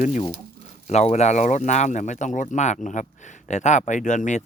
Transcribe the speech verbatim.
ชื้นอยู่เราเวลาเรารดน้ำเนี่ยไม่ต้องรดมากนะครับแต่ถ้าไปเดือนเมษ